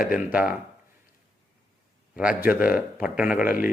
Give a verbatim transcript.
ರಾಜ್ಯದ ಪಟ್ಟಣಗಳಲ್ಲಿ